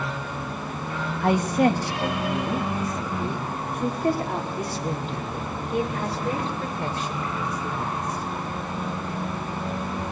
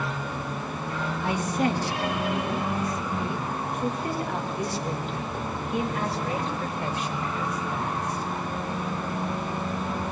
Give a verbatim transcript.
I sensed a feeling recently surfaced up this window in Asper's reflection on its last.